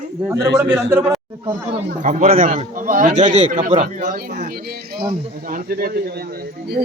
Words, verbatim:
కర్పూరం